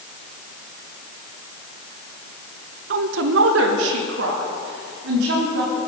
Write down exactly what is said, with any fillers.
"Come to mother!" she cried, and jumped up